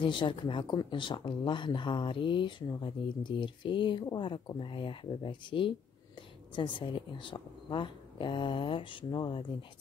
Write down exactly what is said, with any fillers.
غادي نشارك معكم ان شاء الله نهاري شنو غادي ندير فيه، وراكم معايا حباباتي تنسالي ان شاء الله كاع شنو غادي نحتاج.